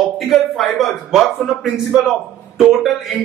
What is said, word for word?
Optical fibers works on the principle of total